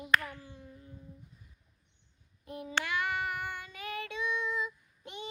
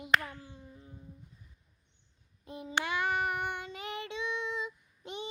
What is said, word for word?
నాడు